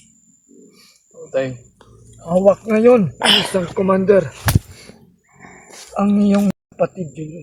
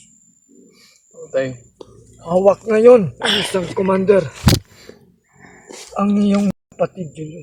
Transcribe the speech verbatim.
Okay. Hawak ngayon, isang commander, ang iyong kapatid Julius.